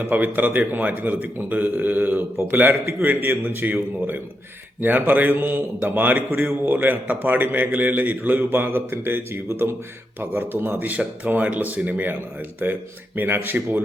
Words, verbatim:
പവിത്രതയൊക്കെ മാറ്റി നിർത്തിക്കൊണ്ട് പോപ്പുലാരിറ്റിക്ക് വേണ്ടി എന്തും ചെയ്യുമെന്ന് പറയുന്നു. ഞാൻ പറയുന്നു, ദമാരിക്കുരുവ് പോലെ അട്ടപ്പാടി മേഖലയിലെ ഇരുള വിഭാഗത്തിൻ്റെ ജീവിതം പകർത്തുന്ന അതിശക്തമായിട്ടുള്ള സിനിമയാണ്. അതിലത്തെ മീനാക്ഷി പോലും